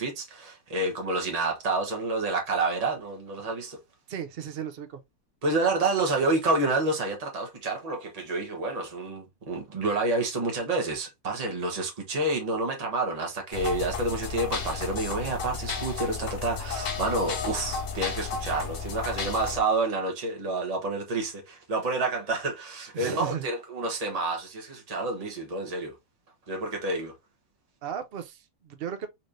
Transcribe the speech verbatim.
outfits, eh, como los inadaptados son los de la calavera, ¿no, no los has visto? Sí, sí, sí, sí, los ubico. Pues la verdad los había ubicado y una vez los había tratado de escuchar, por lo que pues yo dije, bueno, es un, un- yo lo había visto muchas veces. Parce, los escuché y no, no me tramaron, hasta que ya después de mucho tiempo el parcero me dijo, vea, parce, escúchelo, ta, ta, ta. Mano, uff, tienes que escucharlo. Tiene una canción llamada Sábado en la noche, lo, lo va a poner triste, lo va a poner a cantar. Eh, no, tienen unos temas, tienes que escuchar a los Misfits, bro, en serio. No sé por qué te digo. Ah, pues yo creo que